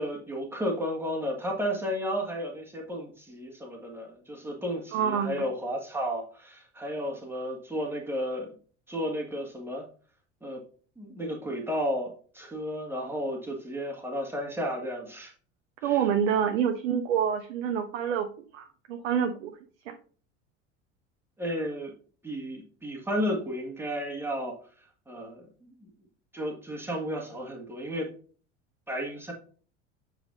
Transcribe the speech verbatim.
呃，游客观光的，它半山腰还有那些蹦极什么的呢，就是蹦极，还有啊滑草，还有什么坐那个坐那个什么，呃，那个轨道车，然后就直接滑到山下这样子。跟我们的，你有听过深圳的欢乐谷吗？跟欢乐谷很像。呃，比比欢乐谷应该要呃，就就是项目要少很多，因为白云山。